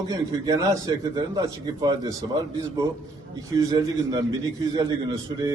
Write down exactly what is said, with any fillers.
Bugünkü genel sekreterin de açık ifadesi var. Biz bu iki yüz elli günden bin iki yüz elli güne süreyi